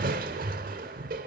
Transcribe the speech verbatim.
(no speech)